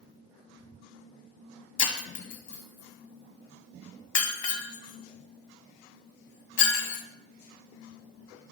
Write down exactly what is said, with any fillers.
(no speech)